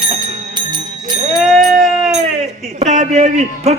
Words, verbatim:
देवी